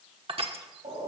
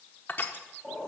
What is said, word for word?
(no speech)